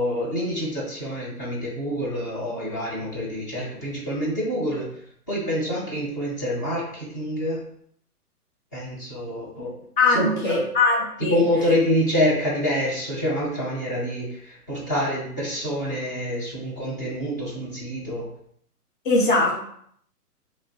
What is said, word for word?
l'indicizzazione tramite Google o i vari motori di ricerca, principalmente Google. Poi penso anche influencer marketing, penso anche, anche. tipo un motore di ricerca diverso, cioè un'altra maniera di portare persone su un contenuto, su un sito. Esatto.